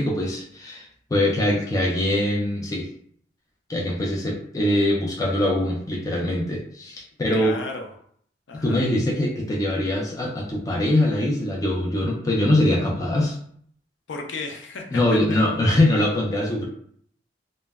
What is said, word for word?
pues puede que, al- que alguien, sí, que alguien pues esté eh, buscándolo a uno, literalmente. Pero Claro. tú me Ajá. dijiste que, que te llevarías a, a tu pareja a la isla. Yo, yo, no- pues yo no sería capaz. ¿Por qué? No, yo- no, no la pondría a sufrir.